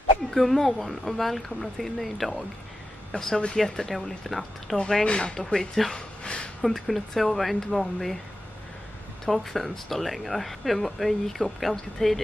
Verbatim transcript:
God morgon och välkomna till en ny dag. Jag har sovit jättedåligt i natt. Det har regnat och skit. Jag har inte kunnat sova, jag är inte van vid takfönster längre. Jag gick upp ganska tidigt.